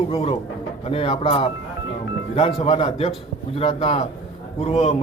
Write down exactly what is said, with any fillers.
ગૌરવ અને આપણા વિધાનસભાના અધ્યક્ષ ગુજરાતના પૂર્વ